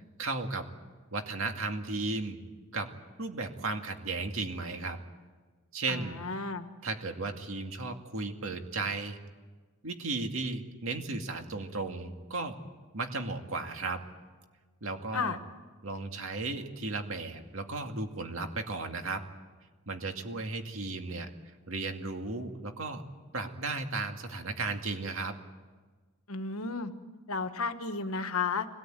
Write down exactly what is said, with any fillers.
เข้ากับวัฒนธรรมทีมกับรูปแบบความขัดแย้งจริงไหมครับเช่อนาถ้าเกิดว่าทีมชอบคุยเปิดใจวิธีที่เน้นสื่อสารตรงๆก็มักจะเหมาะกว่าครับแล้วก็ค่ะลองใช้ทีละแบบแล้วก็ดูผลลัพธ์ไปก่อนนะครับมันจะช่วยให้ทีมเนี่ยเรียนรู้แล้วก็ปรับได้ตามสถานการณ์จริงนะครับ อืมแล้วถ้าทีมนะคะ